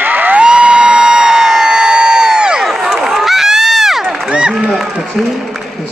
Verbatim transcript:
Rahima Pateen.